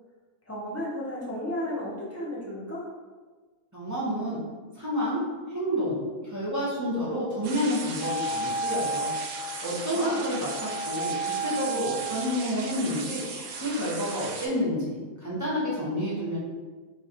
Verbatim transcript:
경험을 더 잘 정리하려면 어떻게 하면 좋을까? 경험은 상황, 행동, 결과 순서로 정리하는 방법이 많이 쓰여요. 어떤 역할을 맡았고 구체적으로 어떤 행동을 했는지, 그 결과가 어땠는지 간단하게 정리해두면